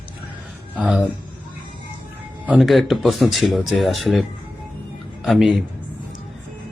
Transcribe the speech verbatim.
অনেকের একটা প্রশ্ন ছিল যে আসলে আমি